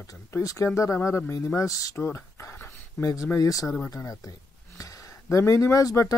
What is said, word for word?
Button. तो इसके अंदर हमारा मिनिमाइज स्टोर मैक्सिमा ये सारे बटन आते हैं। The minimise button